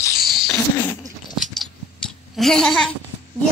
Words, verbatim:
Dia